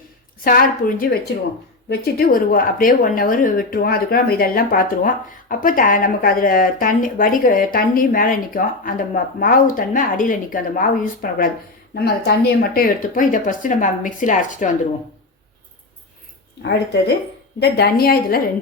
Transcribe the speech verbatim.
சாறு புழிஞ்சு வச்சுருவோம். வச்சுட்டு ஒரு அப்படியே ஒன் ஹவர் விட்டுருவோம். அதுக்குள்ள நம்ம இதெல்லாம் பார்த்துருவோம். அப்போ த நமக்கு அதில் தண்ணி வடிக தண்ணி மேலே நிற்கும். அந்த மாவு தன்மை அடியில் நிற்கும். அந்த மாவு யூஸ் பண்ணக்கூடாது. நம்ம அந்த தண்ணியை மட்டும் எடுத்துப்போம். இதை ஃபஸ்ட்டு நம்ம மிக்சியில் அரைச்சிட்டு வந்துடுவோம். அடுத்தது இந்த தனியா இதில் ரெண்டு